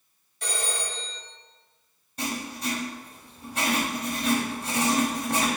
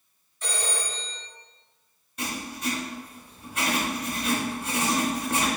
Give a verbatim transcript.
(no speech)